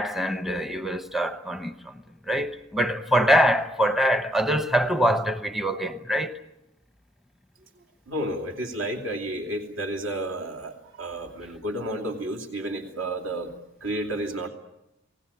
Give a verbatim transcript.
and uh, you will start earning from them, right? But for that for that others have to watch that video again, right? No, no, it is like uh, ye- if there is a, a I mean, good amount of views, even if uh, the creator is not